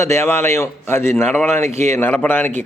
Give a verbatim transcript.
దేవాలయం అది నడవడానికి నడపడానికి